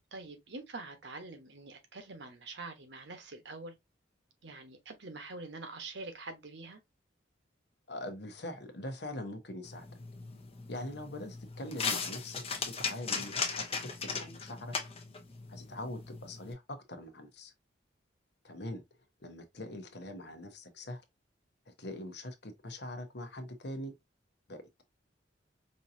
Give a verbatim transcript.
طيب ينفع أتعلم إني أتكلم عن مشاعري مع نفسي الأول؟ يعني قبل ما أحاول إن أنا أشارك حد بيها؟ آآ بالفعل، ده فعلًا ممكن يساعدك. يعني لو بدأت تتكلم مع نفسك بصوت عالي وتضحك وتكتب عن مشاعرك، هتتعود تبقى صريح أكتر مع نفسك. كمان لمّا تلاقي الكلام على نفسك سهل، هتلاقي مشاركة مشاعرك مع حد تاني بقت